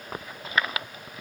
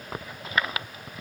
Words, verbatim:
(no speech)